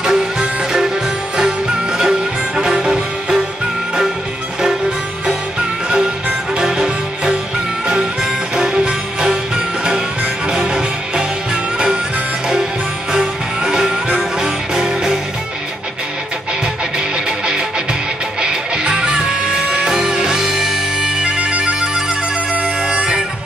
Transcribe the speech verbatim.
(no speech)